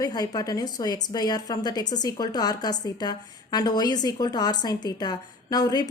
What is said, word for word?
hypotenuse. So x by r, from that x is equal to r cos theta and y is equal to r sin theta. Now replace